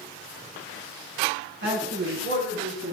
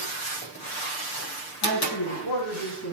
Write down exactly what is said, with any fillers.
Has to be.